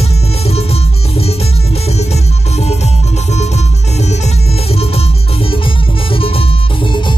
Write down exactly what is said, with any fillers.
(no speech)